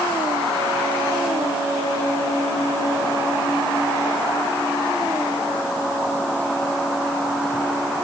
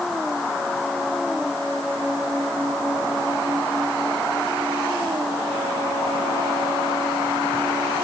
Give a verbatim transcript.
(no speech)